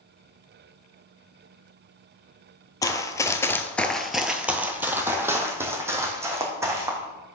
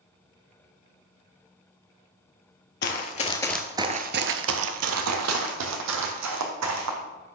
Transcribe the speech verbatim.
(no speech)